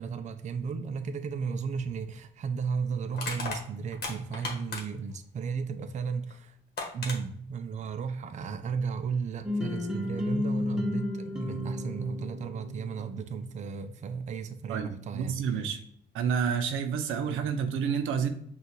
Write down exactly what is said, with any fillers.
تلات أربع أيام دول أنا كده كده ما أظنش إن حد هفضل أروح من اسكندرية كتير، فعايز السفرية دي تبقى فعلا بوم، فاهم اللي هو أروح أرجع أقول لأ فعلا اسكندرية جامدة، وأنا قضيت من أحسن أو تلات أربع أيام أنا قضيتهم في في أي سفرية طيب رحتها بص يعني. يا باشا، انا شايف بس اول حاجه انت بتقولي ان انتوا عايزين